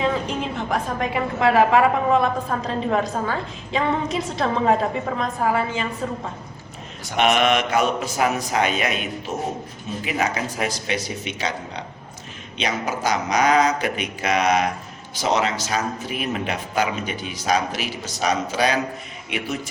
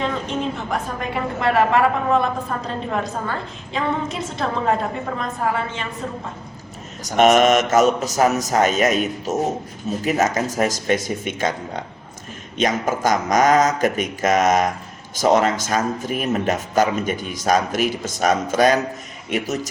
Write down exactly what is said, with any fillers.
Yang ingin Bapak sampaikan kepada para pengelola pesantren di luar sana yang mungkin sedang menghadapi permasalahan yang serupa? Uh, kalau pesan saya itu mungkin akan saya spesifikkan, Mbak. Yang pertama, ketika seorang santri mendaftar menjadi santri di pesantren, itu